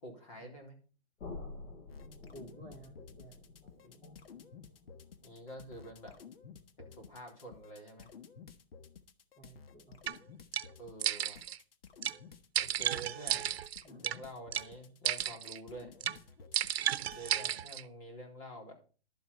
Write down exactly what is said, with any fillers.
ผูกท้ายได้ไหมผูกด้วยครับนี่ก็คือเป็นแบบเป็นสุภาพชนเลยใช่ไหมเออโอเคเพื่อนเรื่องเล่าวันนี้ได้ความรู้ด้วยโอเคเพื่อนถ้ามึงมีเรื่องเล่าแบบ